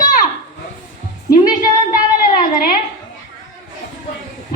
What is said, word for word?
ನಿಮ್ಮಿಷ್ಟದಂತೆ ಆಗಲಿಲ್ಲಾದರೆ